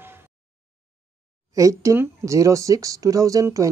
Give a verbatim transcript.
eighteen oh six two thousand twenty